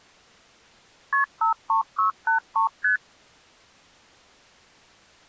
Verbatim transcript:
(no speech)